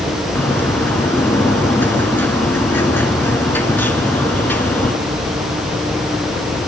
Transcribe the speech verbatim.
(no speech)